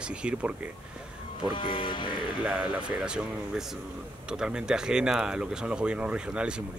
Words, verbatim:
Exigir porque, porque la, la federación es totalmente ajena a lo que son los gobiernos regionales y municipales.